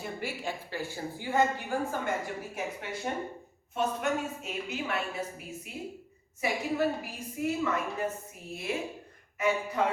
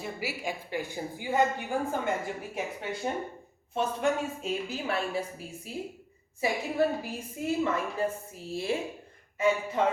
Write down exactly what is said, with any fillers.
algebraic expressions. You have given some algebraic expression. First one is A B minus B C. Second one B C minus C A. And third